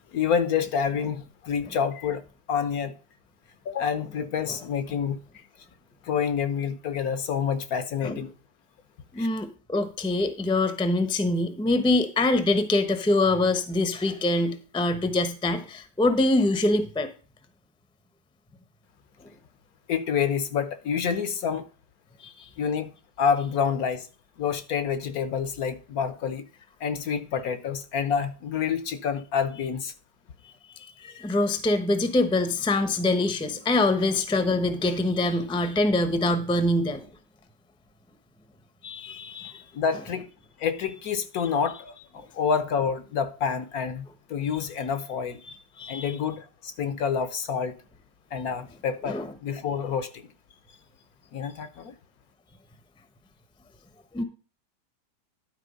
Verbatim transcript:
Even just having pre-chopped onion and prepares making throwing a meal together so much fascinating. Mm, okay, you're convincing me. Maybe I'll dedicate a few hours this weekend uh, to just that. What do you usually prep? It varies, but usually some unique are brown rice, roasted vegetables like broccoli and sweet potatoes, and uh, grilled chicken or beans. Roasted vegetables sounds delicious. I always struggle with getting them uh, tender without burning them. The trick, a trick is to not overcover the pan and to use enough oil and a good sprinkle of salt and uh, pepper before roasting. ಏನಂತ ಹಾಕೋದು?